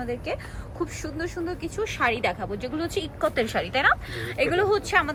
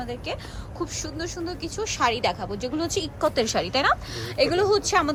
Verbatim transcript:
আমাদেরকে খুব সুন্দর সুন্দর কিছু শাড়ি দেখাবো যেগুলো হচ্ছে ইক্কতের শাড়ি, তাই না? এগুলো হচ্ছে আমাদের